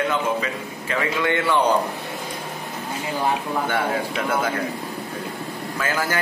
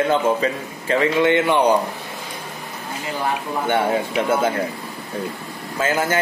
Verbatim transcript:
Apa ben gawe ngeleno wong. Ini laku-laku. Nah, sudah datang ya. Mainannya